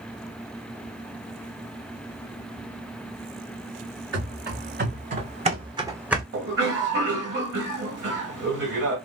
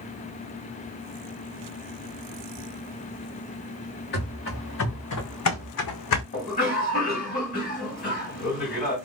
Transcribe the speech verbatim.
Look it up.